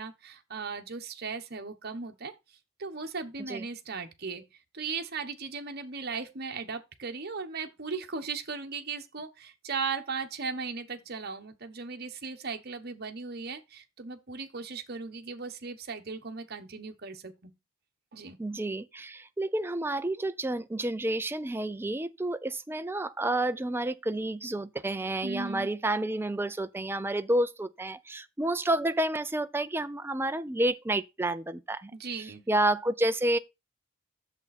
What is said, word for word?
अ, जो स्ट्रेस है वो कम होता है, तो वो सब भी जी। मैंने स्टार्ट किए। तो ये सारी चीज़ें मैंने अपनी लाइफ में एडॉप्ट करी और मैं पूरी कोशिश करूँगी कि इसको चार, पाँच, छह महीने तक चलाऊँ। मतलब जो मेरी स्लीप साइकिल अभी बनी हुई है, तो मैं पूरी कोशिश करूँगी कि वो स्लीप साइकिल को मैं कंटिन्यू कर सकूँ। जी। जी, लेकिन हमारी जो जन जनरेशन है ये तो इसमें ना अ, जो हमारे कलीग्स होते हैं हुँ, या हुँ। हमारी फैमिली मेंबर्स होते हैं या हमारे दोस्त होते हैं, मोस्ट ऑफ द टाइम ऐसे होता है कि हम हमारा लेट नाइट प्लान बनता है जी। या कुछ ऐसे